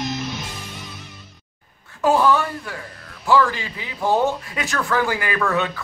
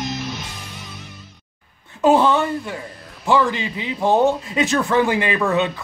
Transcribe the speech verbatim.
Oh, hi there, party people. It's your friendly neighborhood